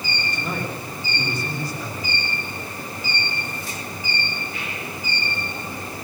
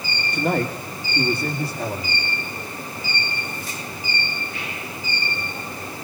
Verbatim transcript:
Tonight, he was in his element.